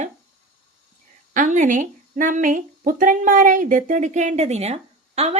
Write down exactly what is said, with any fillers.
അങ്ങനെ നമ്മെ പുത്രന്മാരായി ദത്തെടുക്കേണ്ടതിന് അവൻ